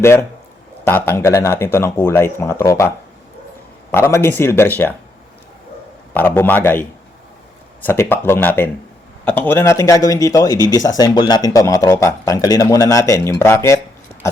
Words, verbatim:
Silver, tatanggalan natin to ng kulay mga tropa. Para maging silver siya, para bumagay sa tipaklong natin. At ang una natin gagawin dito, i-disassemble natin to mga tropa. Tanggalin na muna natin yung bracket